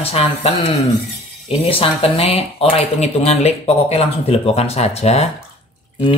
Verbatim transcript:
santan. Ini santannya ora hitung-hitungan, Lik, pokoknya langsung dilebokan saja.